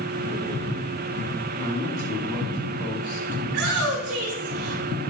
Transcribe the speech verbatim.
I'm not sure what to post. Oh, jeez!